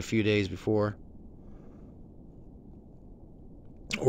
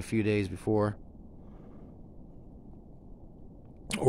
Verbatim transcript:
a few days before.